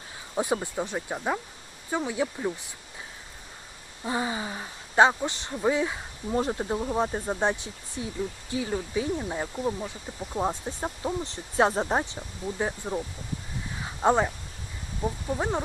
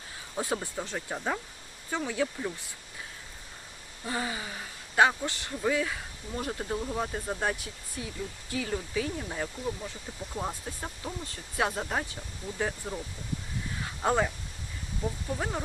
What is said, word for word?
особистого життя. Да? В цьому є плюс. Також ви можете делегувати задачі тій людині, на яку ви можете покластися в тому, що ця задача буде зроблена. Але повинно